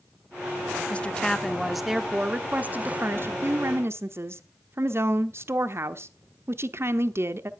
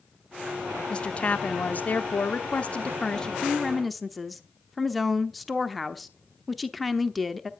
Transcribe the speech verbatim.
Mister Tappan was, therefore, requested to furnish a few reminiscences from his own storehouse, which he kindly did